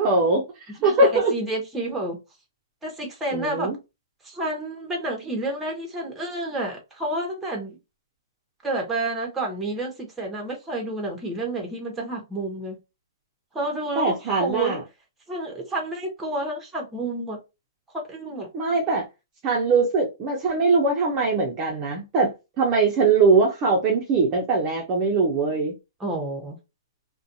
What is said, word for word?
โอ้โฮ ใช่ ซี เดฟ ชีฟ โอ้โฮ แต่ Sixth อืSense อะแบบ ม ฉัน เป็นหนังผีเรื่องแรกที่ฉันอึ้งอะ เพราะว่าตั้งแต่ เกิดมานะ ก่อนมีเรื่อง Sixth Sense อะ ไม่เคยดูหนังผีเรื่องไหนที่มันจะหักมุมเลย พอดูแแลต้่ว ฉโอั้นโฮ น่ะ ทั้ง ทั้งน่ากลัว ทั้งหักมุมอะ โคตรอึ้งอะ ไม่ แต่ฉันรู้สึก ม ฉันไม่รู้ว่าทำไมเหมือนกันนะ แต่ทำไมฉันรู้ว่าเขาเป็นผีตั้งแต่แรกก็ไม่รู้เว้ย อ๋อ